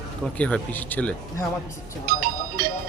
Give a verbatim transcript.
তোমার কি হয়, পিসির ছেলে? হ্যাঁ, আমার পিসির ছেলে।